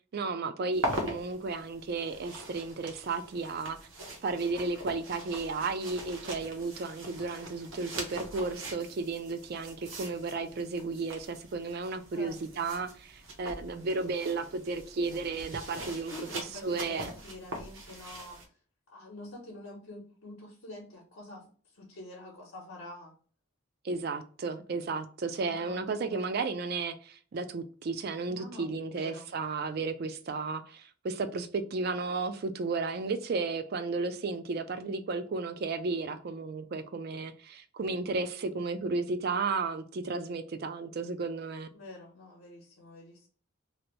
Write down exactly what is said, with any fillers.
No, ma poi comunque anche essere interessati a far vedere le qualità che hai e che hai avuto anche durante tutto il tuo percorso, chiedendoti anche come vorrai proseguire. Cioè, secondo me è una curiosità eh, davvero bella poter chiedere da parte di un professore. Veramente no, ah, nonostante non è un più un tuo studente, a cosa succederà, cosa farà. Esatto, esatto, cioè è una cosa che magari non è da tutti, cioè non No, tutti gli no, vero. interessa avere questa, questa prospettiva no, futura, invece quando lo senti da parte di qualcuno che è vera comunque come, come interesse, come curiosità, ti trasmette tanto, secondo me. Vero, no, verissimo, verissimo.